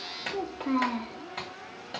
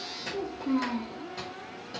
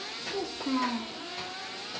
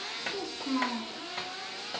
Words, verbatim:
Super.